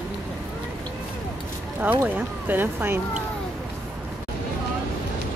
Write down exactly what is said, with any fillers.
Oh, yeah, gonna find.